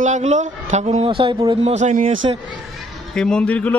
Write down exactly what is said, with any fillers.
লাগলো ঠাকুর মশাই পুরোহিত মশাই নিয়ে এসে এই মন্দিরগুলো